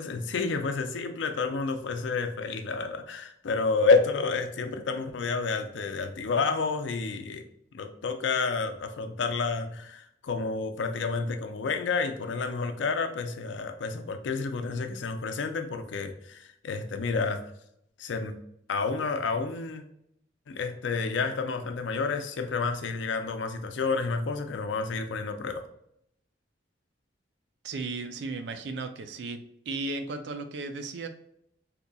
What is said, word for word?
sencillo, fuese simple, todo el mundo fuese feliz, la verdad. Pero esto es, siempre estamos rodeados de, alt- de altibajos y nos toca afrontarla como prácticamente como venga y poner la mejor cara pese a, pese a cualquier circunstancia que se nos presente, porque, este, mira, se- aún, aún este, ya estando bastante mayores, siempre van a seguir llegando más situaciones y más cosas que nos van a seguir poniendo a prueba. Sí, sí, me imagino que sí. Y en cuanto a lo que decía